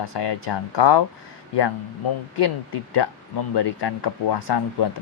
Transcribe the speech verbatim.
saya jangkau yang mungkin tidak memberikan kepuasan buat